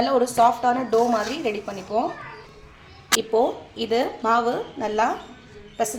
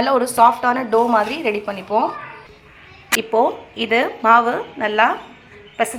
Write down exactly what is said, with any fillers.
நல்ல ஒரு சாஃப்டான டோ மாதிரி ரெடி பண்ணிப்போம். இப்போது இது மாவு நல்லா